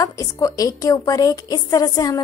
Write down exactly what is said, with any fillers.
अब इसको एक के ऊपर एक इस तरह से हमें